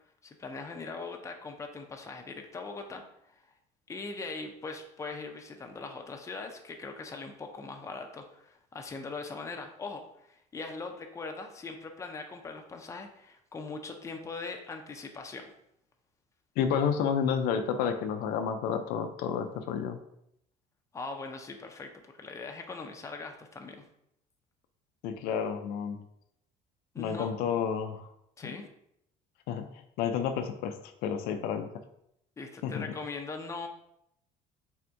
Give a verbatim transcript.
Si planeas venir a Bogotá, cómprate un pasaje directo a Bogotá y de ahí pues puedes ir visitando las otras ciudades, que creo que sale un poco más barato haciéndolo de esa manera. Ojo, y hazlo, recuerda, siempre planea comprar los pasajes con mucho tiempo de anticipación. Y pues lo estamos haciendo desde ahorita para que nos haga más barato todo este rollo. Ah, bueno, sí, perfecto, porque la idea es economizar gastos también. Sí, claro, no, no hay No, tanto, sí. no hay tanto presupuesto, pero sí hay para viajar. Listo, te recomiendo no